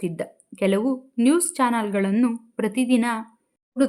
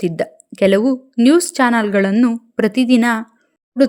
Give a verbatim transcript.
ಕೆಲವು ನ್ಯೂಸ್ ಚಾನೆಲ್ಗಳನ್ನು ಪ್ರತಿದಿನ